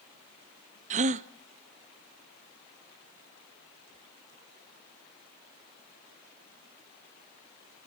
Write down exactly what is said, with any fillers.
(no speech)